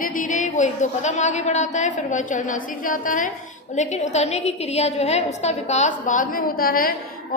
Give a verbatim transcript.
धीरे धीरे वो एक दो कदम आगे बढ़ाता है, फिर वह चलना सीख जाता है, लेकिन उतरने की क्रिया जो है उसका विकास बाद में होता है।